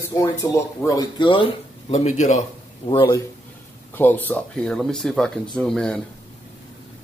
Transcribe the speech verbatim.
It's going to look really good. Let me get a really close up here. Let me see if I can zoom in.